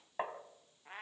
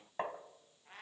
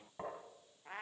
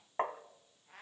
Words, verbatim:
(no speech)